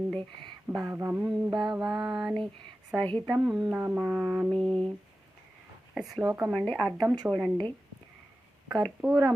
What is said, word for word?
భవం భవాని సహితం నమామి. శ్లోకం అండి, అర్థం చూడండి. కర్పూరం